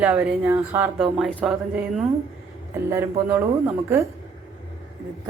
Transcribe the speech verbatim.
എല്ലാവരെയും ഞാൻ ഹാർദവമായി സ്വാഗതം ചെയ്യുന്നു. എല്ലാവരും പോന്നോളൂ, നമുക്ക്